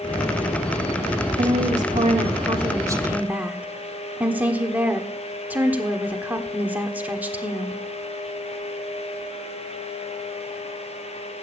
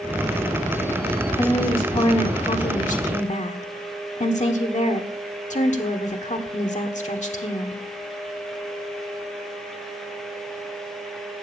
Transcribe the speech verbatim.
Emily's cry of apocalypse came back, and Saint Hubert turned to her with a cup in his outstretched hand.